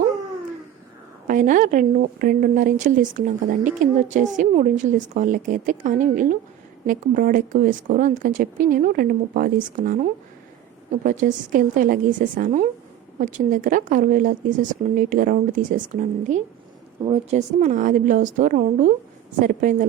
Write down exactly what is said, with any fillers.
పైన రెండు రెండున్నర ఇంచులు తీసుకున్నాం కదండి, కింద వచ్చేసి మూడు ఇంచులు తీసుకోవాలి లెక్క అయితే. కానీ వీళ్ళు నెక్ బ్రాడ్ ఎక్కువ వేసుకోరు, అందుకని చెప్పి నేను రెండు ముప్పావు తీసుకున్నాను. ఇప్పుడు వచ్చేసి స్కేల్తో ఇలా గీసేసాను. వచ్చిన దగ్గర కర్వ్ ఇలా తీసేసుకున్నాను, నీట్గా రౌండ్ తీసేసుకున్నానండి. ఇప్పుడు వచ్చేసి మన ఆది బ్లౌజ్తో రౌండ్ సరిపోయింది.